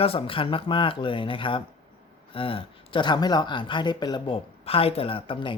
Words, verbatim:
ก็สำคัญมากๆเลยนะครับอ่าจะทำให้เราอ่านไพ่ได้เป็นระบบไพ่แต่ละตำแหน่ง